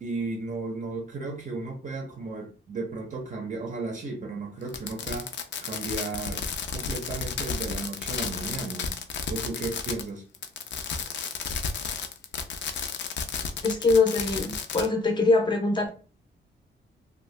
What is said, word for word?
y no, no creo que uno pueda como de, de pronto cambiar, ojalá sí, pero no creo que uno pueda cambiar completamente de la noche a la mañana. ¿O tú qué piensas? Es que no sé, por eso te quería preguntar,